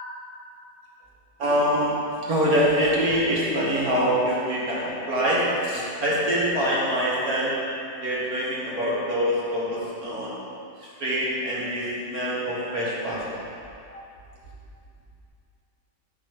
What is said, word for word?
Um, oh, definitely, it's funny how memory time flies. I still find myself daydreaming about those cobblestone streets and the smell of fresh pasta.